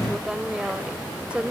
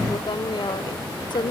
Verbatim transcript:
bukannya